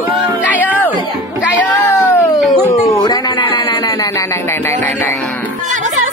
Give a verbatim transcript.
Kayu. Kayu. Nang nang nang nang nang nang nang nang nang nang.